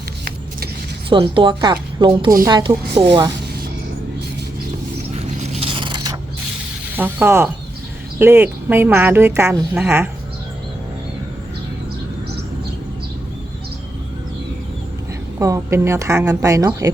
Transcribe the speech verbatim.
ส่วนตัวกลับลงทุนได้ทุกตัวแล้วก็เลขไม่มาด้วยกันนะคะก็เป็นแนวทางกันไปเนาะ